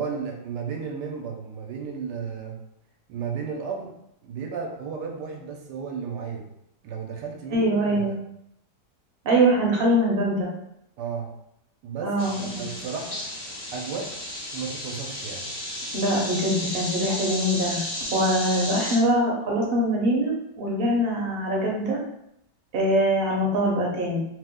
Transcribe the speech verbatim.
ما بين المنبر وما بين ما بين القبر بيبقى هو باب واحد بس هو اللي معين، لو دخلت منه ايوه ايوه ايوه، احنا دخلنا من الباب ده. اه بس اه بصراحة أجواء ما تتوصفش يعني. لا بجد كانت رحلة جميلة. واحنا بقى خلصنا من المدينة ورجعنا على جدة، آه على المطار بقى تاني.